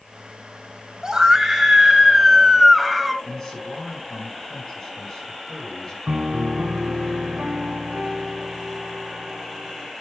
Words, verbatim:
In sublime unconsciousness occurs